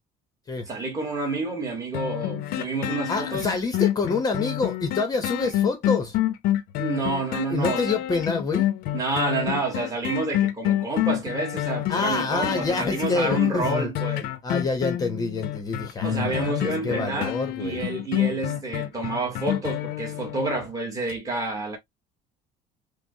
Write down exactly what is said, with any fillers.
Sí. Salí con un amigo, mi amigo, subimos unas ah, fotos. Saliste con un amigo y todavía subes fotos. No, no, no. ¿Y no, no te dio pena, güey? No, no, no, o sea, salimos de que como compas, que ves, o sea, pues, ah, compas, ah, ya, salimos es que... a un rol, pues. Ah, ya, ya entendí, ya entendí, dije, o sea, habíamos ido a entrenar valor, y él, y él, este, tomaba fotos, porque es fotógrafo, él se dedica a la